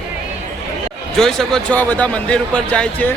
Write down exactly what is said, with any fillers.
જોઈ શકો છો આ બધા મંદિર ઉપર જાય છે.